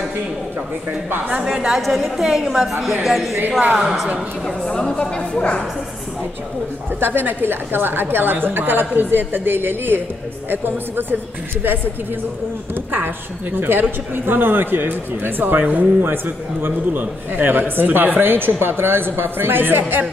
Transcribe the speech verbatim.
Na verdade, ele tem uma viga ali, Cláudia. Ela não tá perfurada. Não sei se você tipo, você tá vendo aquele, aquela, aquela, aquela cruzeta dele ali? É como se você tivesse aqui vindo um, um cacho. Não quero tipo em volta. Não, não, aqui, é isso aqui. Aí você põe um, aí você vai modulando. É, é, um pra frente, um pra trás, um pra frente. Mas é, é